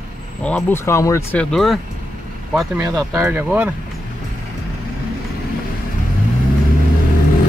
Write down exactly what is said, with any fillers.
Vamos lá buscar o amortecedor. Quatro e meia da tarde agora.